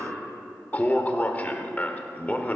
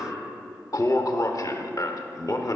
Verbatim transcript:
Core corruption at one hundred.